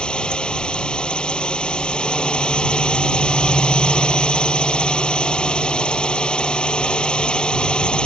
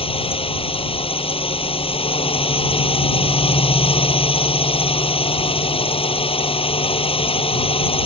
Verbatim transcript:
(no speech)